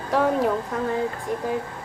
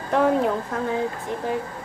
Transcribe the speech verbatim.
어떤 영상을 찍을